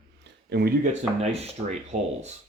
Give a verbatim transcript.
And we do get some nice straight holes.